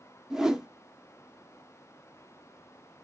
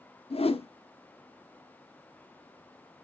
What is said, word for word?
(no speech)